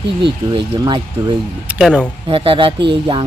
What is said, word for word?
কি লিখতে হয়েছে, মারতে হয়েছে কেন? ভেতারাতে এই